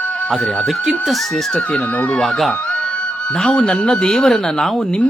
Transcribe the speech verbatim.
ಆದರೆ ಅದಕ್ಕಿಂತ ಶ್ರೇಷ್ಠತೆಯನ್ನು ನೋಡುವಾಗ ನಾವು ನನ್ನ ದೇವರನ್ನ ನಾವು ನಿಮ್ಮ